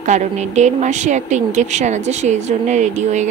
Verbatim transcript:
কারণে দেড় মাসে একটা ইনজেকশন আছে, সেই জন্য রেডি হয়ে